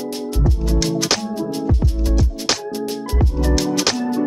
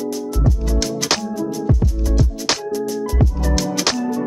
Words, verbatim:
(no speech)